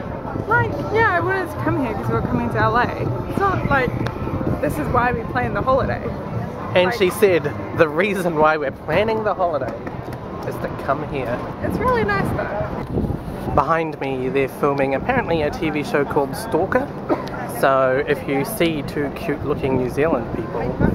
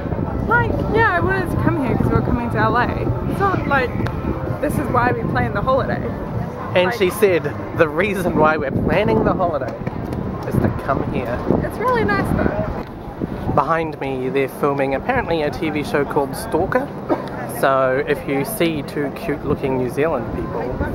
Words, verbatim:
Like, yeah, I wanted to come here because we were coming to L A. It's not like this is why we plan the holiday. And like, she said the reason why we're planning the holiday is to come here. It's really nice though. Behind me they're filming apparently a T V show called Stalker. So if you see two cute looking New Zealand people